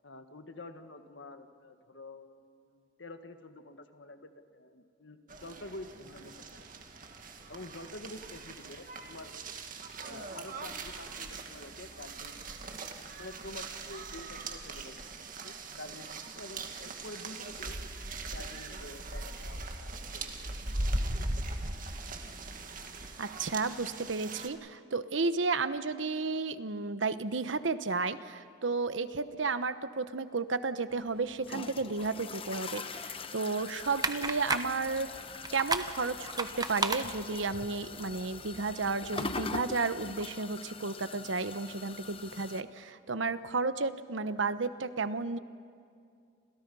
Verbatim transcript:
আহ, তো ওইটা যাওয়ার জন্য তোমার আহ, ধরো তেরো থেকে চোদ্দ ঘন্টা সময় লাগবে। আহ, জলপাইগুড়ি থেকে মানে, এবং জলপাইগুড়ি এসে থেকে তোমার আহ, আরো পাঁচ ঘন্টা সময় লাগে। তার জন্য মানে তোমার সঙ্গে এই দুইটা সময় চলে যাবে। দার্জিলিং এবং এরপরে দুই থেকে দার্জিলিং রয়েছে। আচ্ছা, বুঝতে পেরেছি। তো এই যে আমি যদি উম, দাই- দীঘাতে যাই, তো এক্ষেত্রে আমার তো প্রথমে কলকাতা যেতে হবে, সেখান থেকে দীঘাতে যেতে হবে। তো সব মিলিয়ে আমার কেমন খরচ করতে পারে যদি আমি মানে দীঘা যাওয়ার জন্য, দীঘা যাওয়ার উদ্দেশ্যে হচ্ছে কলকাতা যাই এবং সেখান থেকে দীঘা যাই, তো আমার খরচের মানে বাজেটটা কেমন